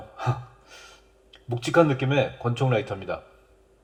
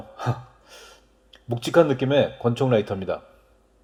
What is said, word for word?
묵직한 느낌의 권총 라이터입니다.